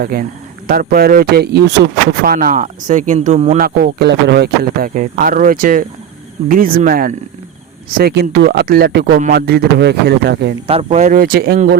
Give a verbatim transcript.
থাকেন। তারপরে রয়েছে ইউসুফ ফোফানা, সে কিন্তু মোনাকো ক্লাবের হয়ে খেলে থাকে। আর রয়েছে গ্রিজম্যান, সে কিন্তু অ্যাটলেটিকো মাদ্রিদের হয়ে খেলে থাকেন। তারপরে রয়েছে এঙ্গোলো